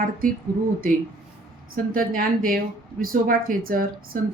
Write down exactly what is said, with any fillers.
आर्थिक गुरु होते. संत ज्ञानदेव, विसोबा खेचर, संत